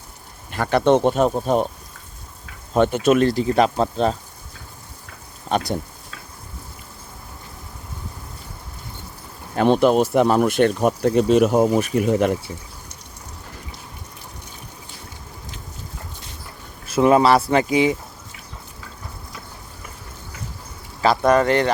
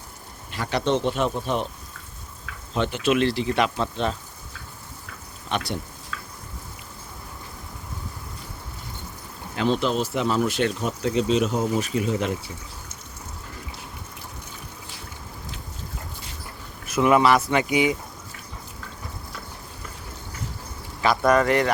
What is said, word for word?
ঢাকাতেও কোথাও কোথাও হয়তো চল্লিশ ডিগ্রি তাপমাত্রা আছেন। এমতো অবস্থা মানুষের ঘর থেকে বের হওয়া মুশকিল হয়ে দাঁড়াচ্ছে। শুনলাম আজ নাকি কাতারের